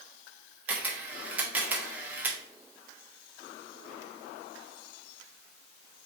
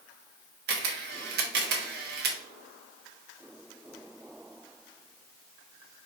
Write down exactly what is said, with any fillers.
(no speech)